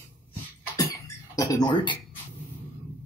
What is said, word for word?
That didn't work.